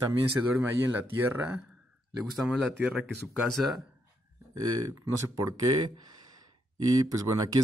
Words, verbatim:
también se duerme ahí en la tierra. Le gusta más la tierra que su casa. Eh, no sé por qué. Y pues bueno, aquí es